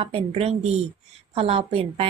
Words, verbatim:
เป็นเรื่องดีพอเราเปลี่ยนแปลง